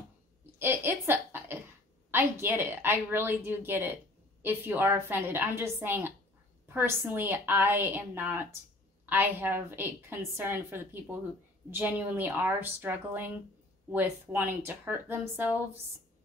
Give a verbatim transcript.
it, it's a, I get it. I really do get it if you are offended. I'm just saying, personally, I am not. I have a concern for the people who genuinely are struggling with wanting to hurt themselves